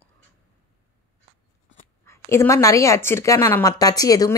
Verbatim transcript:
இது மாதிரி நிறைய அச்சு இருக்குது. ஆனால் நான் மற்ற அச்சு எதுவுமே